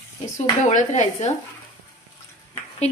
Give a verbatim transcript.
हे सूप ढवळत राहायचं.